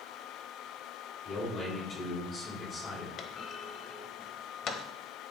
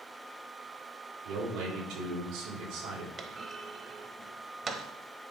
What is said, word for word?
the old lady, too, seemed excited.